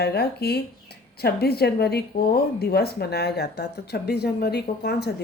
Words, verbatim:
जाएगा कि छब्बीस जनवरी को दिवस मनाया जाता है। तो छब्बीस जनवरी को कौन सा